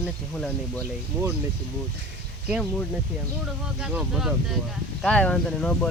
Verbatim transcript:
નથી હુલા નહીં બોલે મૂડ નથી મૂડ કેમ મૂડ નથી આમ મૂડ હોગા તો જવાબ દેગા કાઈ વાંધો નહીં નો બોલ